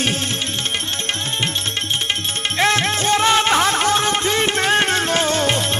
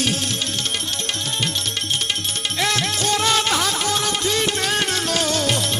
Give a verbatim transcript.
(no speech)